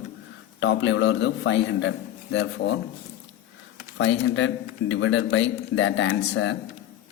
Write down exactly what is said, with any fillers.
டாப்பில் எவ்வளோ வருது five hundred. Therefore five hundred divided by that answer